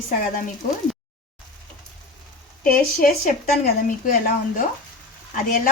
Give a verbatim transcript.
కదా మీకు టేస్ట్ చేసి చెప్తాను కదా మీకు ఎలా ఉందో. అది ఎలా